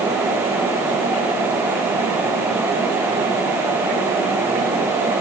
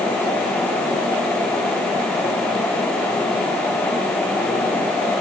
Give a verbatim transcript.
(no speech)